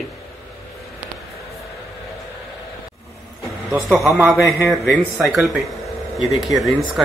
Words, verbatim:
दोस्तों हम आ गए हैं रेंस साइकिल पे। ये देखिए रेंस का